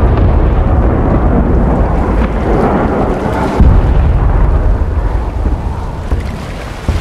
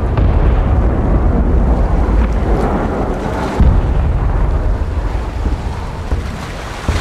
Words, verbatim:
(no speech)